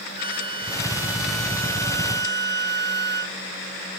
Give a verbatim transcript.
(no speech)